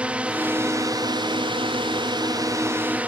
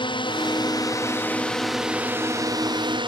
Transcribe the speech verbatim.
(no speech)